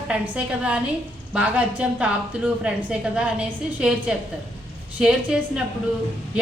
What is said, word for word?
ఫ్రెండ్సే కదా అని బాగా అత్యంత ఆప్తులు ఫ్రెండ్సే కదా అనేసి షేర్ చేస్తారు. షేర్ చేసినప్పుడు